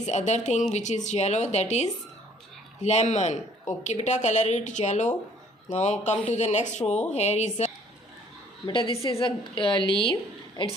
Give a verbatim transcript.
other thing which is yellow, that is lemon. Okay beta, color it yellow. Now come to the next row. Here is a beta, this is a uh, leaf. It's